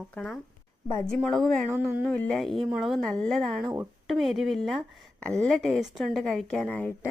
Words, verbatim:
നോക്കണം. ബജ്ജി മുളക് വേണമെന്നൊന്നുമില്ല, ഈ മുളക് നല്ലതാണ്, ഒട്ടും എരിവില്ല, നല്ല ടേസ്റ്റ് ഉണ്ട് കഴിക്കാനായിട്ട്.